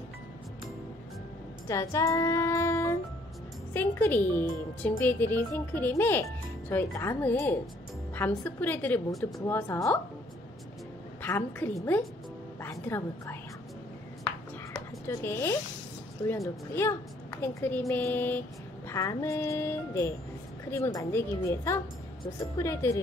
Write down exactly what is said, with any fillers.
짜잔! 생크림! 준비해드린 생크림에 저희 남은 밤 스프레드를 모두 부어서 밤크림을 만들어 볼 거예요. 자, 한쪽에 올려놓고요. 생크림에 밤을, 네, 크림을 만들기 위해서 이 스프레드를